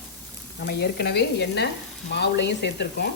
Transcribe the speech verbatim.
நம்ம ஏற்கனவே எண்ணெய் மாவுலையும் சேர்த்துருக்கோம்.